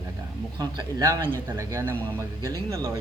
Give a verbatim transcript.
Mukhang kailangan niya talaga ng mga magagaling na lawyer